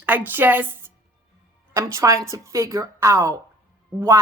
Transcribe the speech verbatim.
I just am trying to figure out why